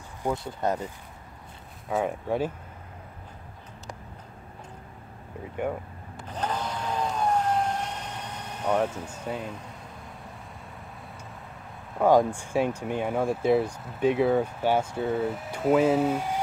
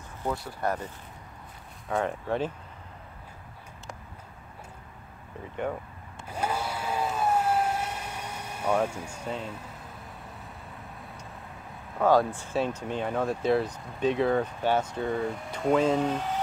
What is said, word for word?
Force of habit. Alright, ready? There we go. Oh, that's insane. Well, insane to me. I know that there's bigger, faster, twin